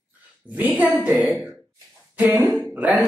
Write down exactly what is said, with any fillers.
We can take ten random